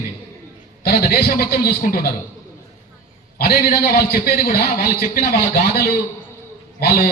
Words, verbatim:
తర్వాత దేశం మొత్తం చూసుకుంటున్నారు. అదేవిధంగా వాళ్ళు చెప్పేది కూడా, వాళ్ళు చెప్పిన వాళ్ళ గాథలు, వాళ్ళు